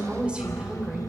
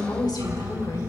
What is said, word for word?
Always feel hungry.